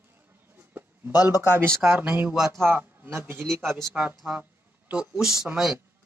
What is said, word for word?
bulb का आविष्कार नहीं हुआ था, न बिजली का आविष्कार था, तो उस समय